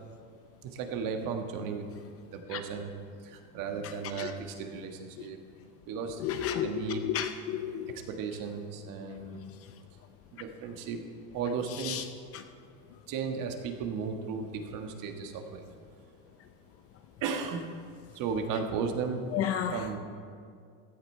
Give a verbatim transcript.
It's like a lifelong journey with the person rather than a fixed relationship because the need, expectations, and the friendship, all those things change as people move through different stages of life. So we can't force them Yeah. from